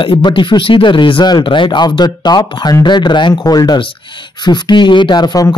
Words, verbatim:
But if you see the result, right, of the top one hundred rank holders, fifty-eight are from